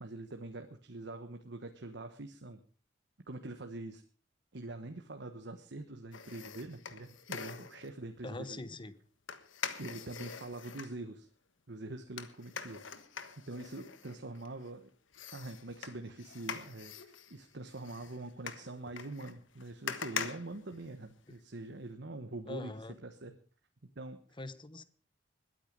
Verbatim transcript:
mas ele também ga- utilizava muito do gatilho da afeição. E como é que ele fazia isso? Ele, além de falar dos acertos da empresa dele, né, que ele é ele é o chefe da empresa Aham, dele sim, ali, sim. ele também falava dos erros, dos erros que ele cometia. Então isso transformava, ah, como é que se beneficia? É, isso transformava uma conexão mais humana. Né? Ou seja, ele é humano também erra, ou seja, ele não é um robô aí que Aham. sempre acerta. Então, Faz todo